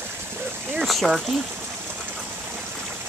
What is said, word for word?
There's Sharky.